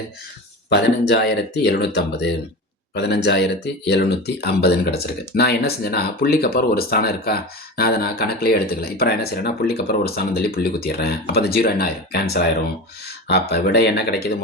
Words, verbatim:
பதினஞ்சாயிரத்தி எழுநூற்றி ஐம்பது பதினஞ்சாயிரத்தி எழுநூற்றி ஐம்பதுன்னு கிடச்சிருக்கு. நான் என்ன செஞ்சேன்னா புள்ளிக்கு அப்புறம் ஒரு ஸ்தானம் இருக்கா, நான் அதை நான் கணக்கிலே எடுத்துக்கல. இப்போ நான் என்ன செய்யறேன்னா புள்ளிக்கு அப்புறம் ஒரு ஸ்தானம் தள்ளி புள்ளி குத்திடுறேன். அப்போ அந்த ஜீரோ என்ன ஆயிரும், கேன்சல் ஆயிரும். அப்போ விட என்ன கிடைக்கிது,